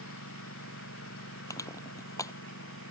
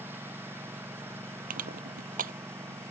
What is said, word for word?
(no speech)